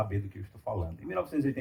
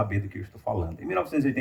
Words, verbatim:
saber do que eu estou falando. Em mil novecentos e oitenta